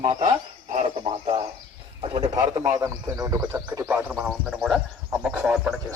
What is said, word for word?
మాత భారత మాత. అటువంటి భారత మాత ఒక చక్కటి పాటను మనం అందరం కూడా అమ్మకు సమర్పణ చేస్తాం.